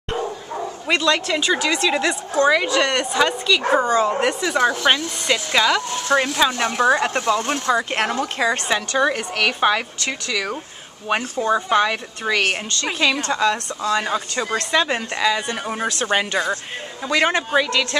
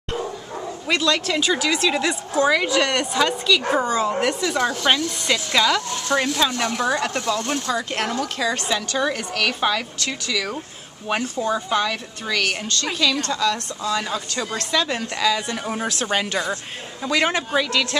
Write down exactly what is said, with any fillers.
We'd like to introduce you to this gorgeous husky girl. This is our friend Sitka. Her impound number at the Baldwin Park Animal Care Center is A five two two, one four five three, and she came to us on October seventh as an owner surrender. And we don't have great details